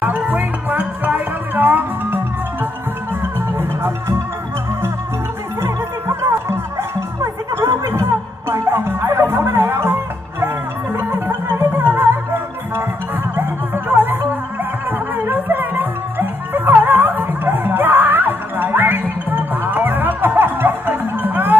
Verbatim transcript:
วิ่งมาไกลครับพี่น้องครับปล่อยสิกับลูกไปเถอะไปต้องใช้เราหมดแล้วจะไม่เคยทำอะไรให้เธอเลยจะกลัวแล้วทำไมรู้สึกนะจะขอร้องอย่าเอาเลยครับ